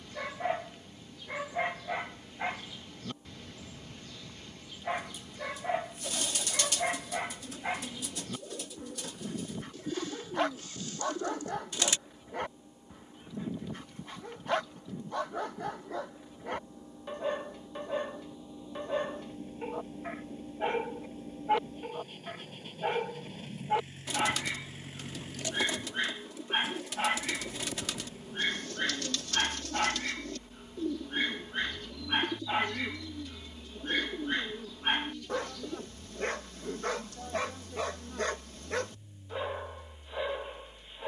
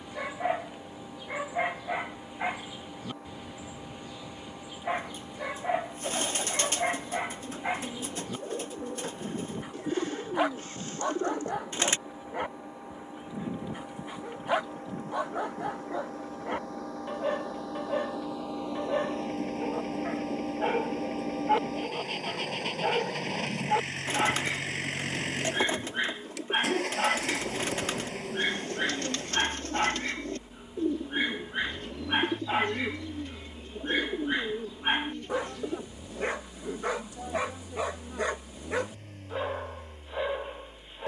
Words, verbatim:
(no speech)